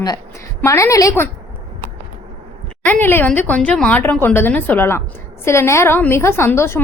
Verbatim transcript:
மனநிலை கொ மனநிலை வந்து கொஞ்சம் மாற்றம் கொண்டதுன்னு சொல்லலாம். சில நேரம் மிக சந்தோஷமாக